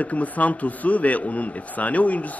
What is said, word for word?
takımı Santos'u ve onun efsane oyuncusu